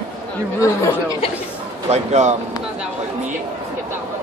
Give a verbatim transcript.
You ruined the joke. Like, um, like me?